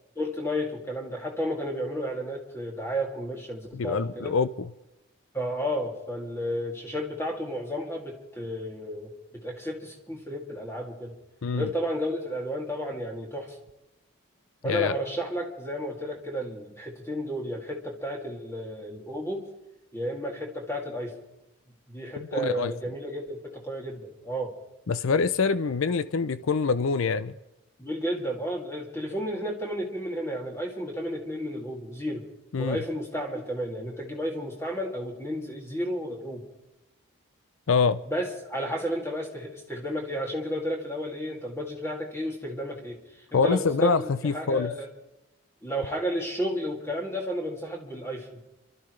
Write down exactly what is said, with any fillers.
فورتنايت والكلام ده، حتى هم كانوا بيعملوا اعلانات دعايه كوميرشالز بيبقى بتاعته كده. الاوبو. فاه فالشاشات بتاعته معظمها بت بتاكسبت ستين فريم في الالعاب وكده، غير طبعا جوده الالوان طبعا يعني تحفه. فانا لو يعني هرشح لك زي ما قلت لك كده الحتتين دول، يا الحته بتاعت ال- الاوبو، يا اما الحته بتاعت الايفون. دي حته اوبو يا ايفون. جميله جدا، حته قويه جدا. اه بس فرق السعر بين الاتنين بيكون مجنون يعني. جميل جدا. اه التليفون من هنا ب تمنية اتنين من هنا، يعني الايفون ب تمنية اتنين من الاوبو زيرو، امم والايفون مستعمل كمان، يعني انت تجيب ايفون مستعمل او اتنين زيرو اوبو. اه بس على حسب انت بقى است- استخدامك ايه، عشان كده قلت لك في الاول ايه انت البادجت بتاعتك ايه واستخدامك ايه. هو انت انا لو استخدامي على بتستخدم في الخفيف حاجه، خالص. لو حاجه للشغل والكلام ده، فانا بنصحك بالايفون.